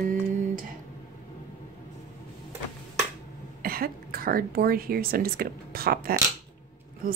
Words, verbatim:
And I had cardboard here, so I'm just gonna pop that